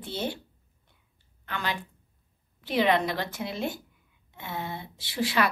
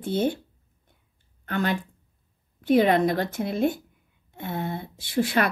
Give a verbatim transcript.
দিয়ে আমার প্রিয় রান্নাঘর চ্যানেলে সুস্বাগত।